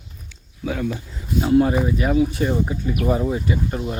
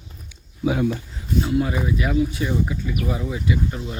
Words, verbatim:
બરાબર. અમારે હવે જવું છે, હવે કેટલીક વાર હોય ટ્રેક્ટર વાર